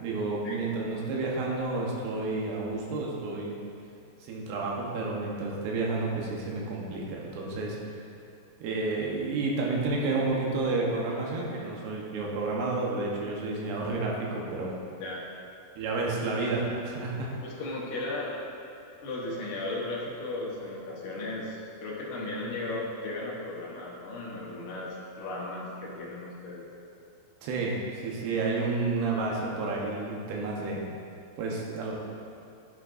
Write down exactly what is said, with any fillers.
Digo, mientras no esté viajando, estoy a gusto, estoy sin trabajo, pero mientras esté viajando, pues sí se me complica. Entonces, eh, y también tiene que ver un poquito de programación, que no soy yo programador, de hecho yo soy diseñador gráfico, pero Ya. ya ves la vida. Pues como quiera, los diseñadores gráficos en ocasiones creo que también han llegado, llegan a programar, ¿no? En algunas ramas que tienen ustedes. Sí, sí, sí, hay una base por ahí, temas de, pues, al-